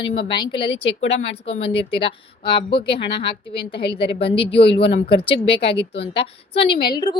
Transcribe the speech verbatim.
ನಿಮ್ಮ ಬ್ಯಾಂಕಲ್ಲಿ ಚೆಕ್ ಕೂಡ ಮಾಡಿಸ್ಕೊಂಡು ಬಂದಿರ್ತೀರಾ, ಹಬ್ಬಕ್ಕೆ ಹಣ ಹಾಕ್ತೀವಿ ಅಂತ ಹೇಳಿದ್ದಾರೆ, ಬಂದಿದೆಯೋ ಇಲ್ವೋ ನಮ್ಮ ಖರ್ಚಿಗೆ ಬೇಕಾಗಿತ್ತು ಅಂತ. ಸೊ ನಿಮ್ಮೆಲ್ರಿಗೂ